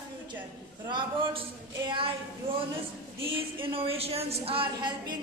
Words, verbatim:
future. Robots, A I, drones, these innovations are helping